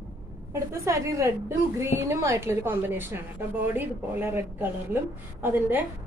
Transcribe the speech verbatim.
അടുത്ത സാരി റെഡും ഗ്രീനും ആയിട്ടുള്ളൊരു കോമ്പിനേഷൻ ആണ് കേട്ടോ. ബോഡി ഇതുപോലെ റെഡ് കളറിലും അതിന്റെ